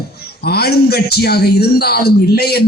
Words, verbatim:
ஆளும் கட்சியாக இருந்தாலும் இல்லை